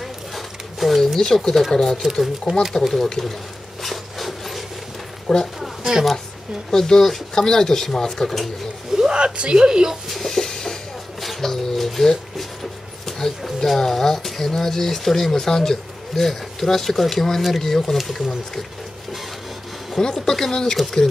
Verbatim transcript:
これに色だからちょっと困ったことが起きるな。これつけます、うんうん、これど雷としても扱うからいいよね。うわ強いよ。それではい、じゃあエナジーストリームさんじゅうでトラッシュから基本エネルギーをこのポケモンにつける。このポケモンにしかつける